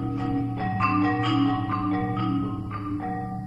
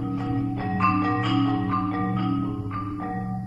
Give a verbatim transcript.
(no speech)